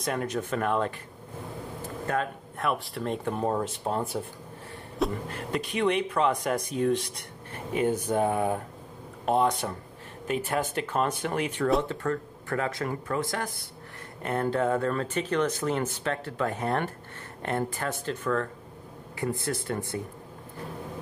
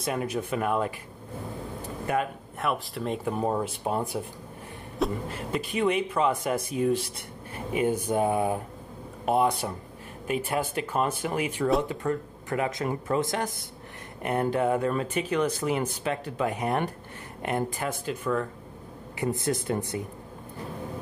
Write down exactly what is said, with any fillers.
percentage of phenolic. That helps to make them more responsive. The Q A process used is uh, awesome. They test it constantly throughout the pr production process, and uh, they're meticulously inspected by hand and tested for consistency.